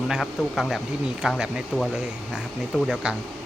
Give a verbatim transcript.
นะครับตู้กลางแหลมที่มีกลางแหลมในตัวเลยนะครับในตู้เดียวกัน